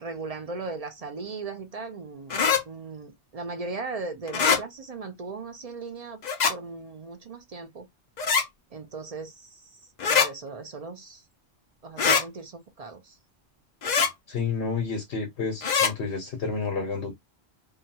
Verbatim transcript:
regulando lo de las salidas y tal. La mayoría de, de las clases se mantuvo así en línea por mucho más tiempo. Entonces, eso, eso los, los hace sentir sofocados. Sí, no, y es que, pues, como tú dices, se terminó alargando